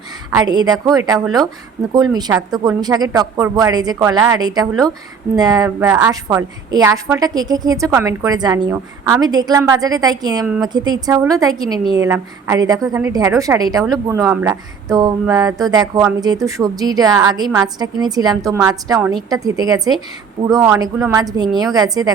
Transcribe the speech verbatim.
আর এই দেখো এটা হলো কলমি শাক, তো কলমি শাকের টক করবো। আর এই যে কলা, আর এটা হলো আশফল। এই আশফলটা কে কে খেয়েছো কমেন্ট করে জানিও। আমি দেখলাম বাজারে, তাই খেতে ইচ্ছা হলো, তাই কিনে নিয়ে এলাম। আর এই দেখো এখানে ঢেঁড়স, আর এটা হলো বুনো আমরা। তো তো দেখো আমি যেহেতু সবজির আগেই মাছটা কিনেছিলাম, তো মাছটা অনেকটা থেতে গেছে, পুরো অনেকগুলো মাছ ভেঙেও গেছে।